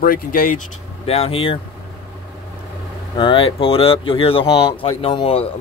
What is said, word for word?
brake engaged down here. All right, pull it up. You'll hear the honk like normal